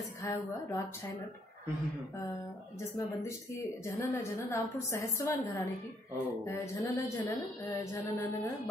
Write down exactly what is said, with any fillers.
सिखाया हुआ राग छायनट, जिसमें बंदिश थी जनन जनन रामपुर सहस्रवान घराने की, जनन जनन जनन